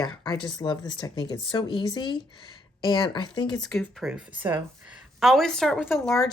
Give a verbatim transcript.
Yeah, I just love this technique. It's so easy, and I think it's goof proof. So I always start with a large